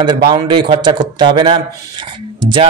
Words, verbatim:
আমাদের বাউন্ডারি খরচা করতে হবে না। যা